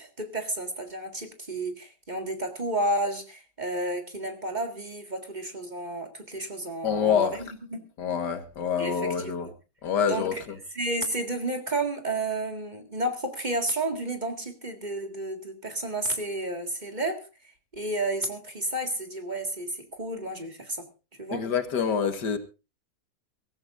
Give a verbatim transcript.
de personnes, c'est-à-dire un type qui, qui ont des tatouages, euh, qui n'aime pas la vie, voit toutes les choses en, toutes les choses en, En en noir et noir. blanc. Ouais, ouais, ouais, ouais, je vois. Effectivement. Ouais, je Donc, retrouve. c'est, c'est devenu comme euh, une appropriation d'une identité de, de, de personnes assez euh, célèbres. Et euh, ils ont pris ça et se dit, ouais, c'est, c'est cool, moi je vais faire ça. Tu vois? Exactement. Et c'est